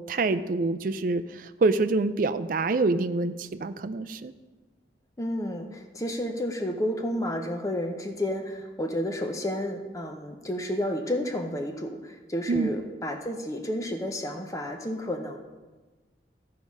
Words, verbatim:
态度，就是或者说这种表达有一定问题吧，可能是。嗯，其实就是沟通嘛，人和人之间，我觉得首先，嗯，就是要以真诚为主，就嗯。是把自己真实的想法尽可能